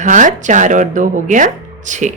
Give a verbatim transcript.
हाथ चार और दो हो गया छः।